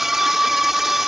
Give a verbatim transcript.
(no speech)